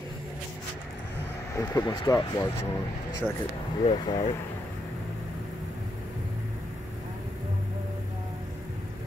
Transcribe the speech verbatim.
I'll put my stopwatch on, check it, verify it.